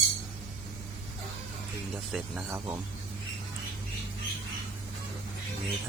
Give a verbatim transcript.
ถึงจะเสร็จนะครับผมมีถ